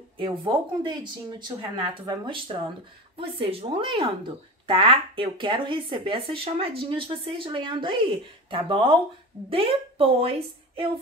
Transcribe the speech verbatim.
Eu vou com o dedinho, o tio Renato vai mostrando. Vocês vão lendo, tá? Eu quero receber essas chamadinhas, vocês lendo aí, tá bom? Depois eu